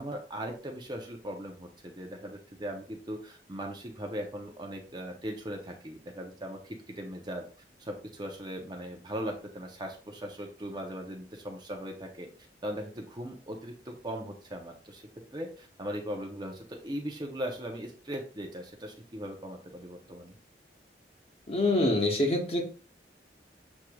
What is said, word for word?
আমার আরেকটা বিষয় আসলে প্রবলেম হচ্ছে যে দেখা যাচ্ছে যে আমি কিন্তু মানসিকভাবে এখন অনেক আ টেনশনে থাকি। দেখা যাচ্ছে আমার খিটখিটে মেজাজ। সবকিছু আসলে মানে ভালো লাগতেছে না। শ্বাস-প্রশ্বাসও একটু মাঝে, মাঝে নিতে সমস্যা হয়ে থাকে। কারণ দেখা যাচ্ছে ঘুম অতিরিক্ত কম হচ্ছে আমার। তো সেক্ষেত্রে আমার এই প্রবলেম গুলো হচ্ছে। তো এই বিষয়গুলো আসলে আমি স্ট্রেস যেটা সেটা আসলে কিভাবে কমাতে পারি বর্তমানে? উম সেক্ষেত্রে